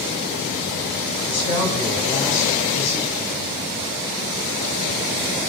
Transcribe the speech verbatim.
Scout last